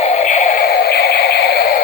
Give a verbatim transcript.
(no speech)